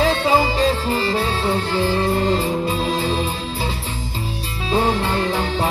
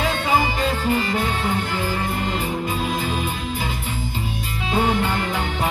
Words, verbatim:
aunque sus besos de una lámpara.